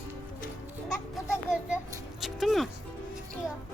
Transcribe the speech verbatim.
Bak bu da gözü. Çıktı mı? Çıkıyor.